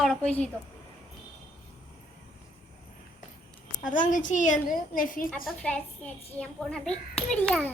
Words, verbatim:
അവിടെ പോയി ചെയ്തോ. അത് നമുക്ക് ചെയ്യാൻ നെഫീസ്. അപ്പോൾ ഫ്രണ്ട്സ് ഞാൻ ചെയ്യാൻ പോണത് ഇവിടെയാണ്.